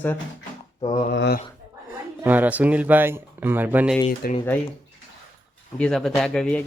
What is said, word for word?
sir તો અમારા સુનિલભાઈ અમારા બને ત્રણે જઈએ બીજા બધા આગળ